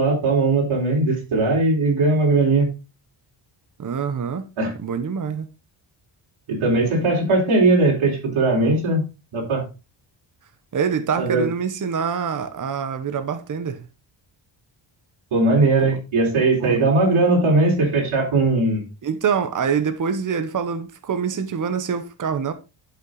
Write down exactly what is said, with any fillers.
lá, toma uma também, distrai e ganha uma graninha. Aham, bom demais, né? E também você fecha parceria, de repente, futuramente, né? Dá pra Ele tá querendo fazer. me ensinar a virar bartender. Pô, maneiro, hein? Pô, E essa aí, isso aí pô. dá uma grana também, se você fechar com. Então, aí depois de ele falando, ficou me incentivando assim, eu ficava, não.